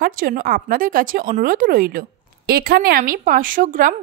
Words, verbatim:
রাখার জন্য আপনাদের কাছে অনুরোধ রইল। এখানে আমি পাঁচশো গ্রাম